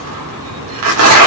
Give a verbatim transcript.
(no speech)